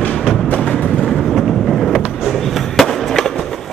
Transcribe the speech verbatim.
(no speech)